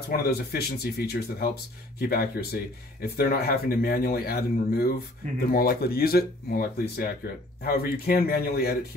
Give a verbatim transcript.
one of those efficiency features that helps keep accuracy. If they're not having to manually add and remove, mm-hmm. they're more likely to use it, more likely to stay accurate. However, you can manually edit here.